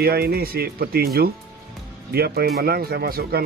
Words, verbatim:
Dia ini si petinju, dia pengen menang, saya masukkan